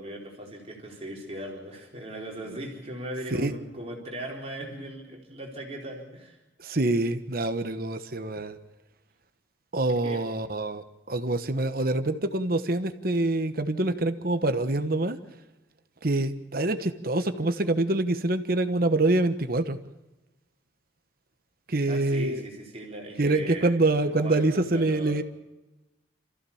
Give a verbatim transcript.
volviendo fácil que es conseguir cigarros. Era una cosa así, que me tenía como, Sí, como entre armas en, el- en la chaqueta. sí, no, pero ¿cómo se llama? Es que, O, o como se llama, o de repente cuando hacían este capítulos que eran como parodias nomás, que eran chistosos, como ese capítulo que hicieron que era como una parodia de veinticuatro, ah, sí, sí, que, sí, sí, la- el que era, que es que cuando, es como cuando a Lisa se le, le- actuando.